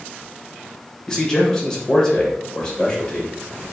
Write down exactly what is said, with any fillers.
You see, Jefferson's forte, or specialty,